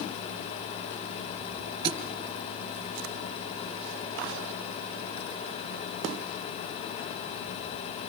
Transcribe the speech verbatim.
(no speech)